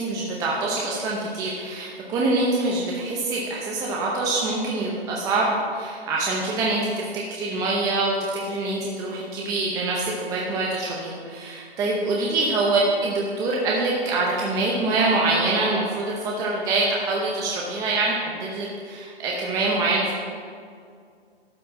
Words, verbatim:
مش بتعطشي أصلًا كتير، فكون إن أنتِ مش بتحسي بإحساس العطش ممكن يبقى صعب، عشان كده إن أنتِ تفتكري المَيّة وتفتكري إن أنتِ تروحي تجيبي لنفسِك كوباية مَيّة تشربيها. طيب قولي لي هو الدكتور قال لِك على كمية مَيّة معينة المفروض الفترة الجاية تحاولي تشربيها يعني، حدد لِك آآ كمية معينة؟